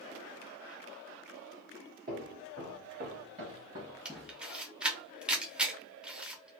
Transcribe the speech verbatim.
(no speech)